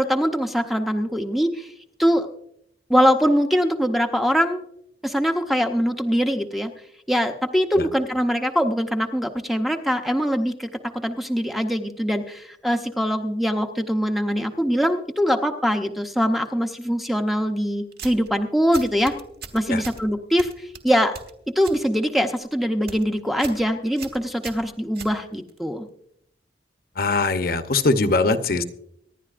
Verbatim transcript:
Terutama untuk masalah kerentananku ini, itu walaupun mungkin untuk beberapa orang kesannya aku kayak menutup diri gitu ya. Ya tapi itu Ya. bukan karena mereka kok, bukan karena aku nggak percaya mereka, emang lebih ke ketakutanku sendiri aja gitu dan, eee, psikolog yang waktu itu menangani aku bilang, "Itu nggak papa gitu, selama aku masih fungsional di kehidupanku gitu ya, masih Ya. bisa produktif, ya itu bisa jadi kayak salah satu dari bagian diriku aja, jadi bukan sesuatu yang harus diubah," gitu. Ah, iya, aku setuju banget sih.